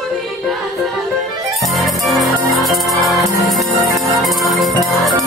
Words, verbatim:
(no speech)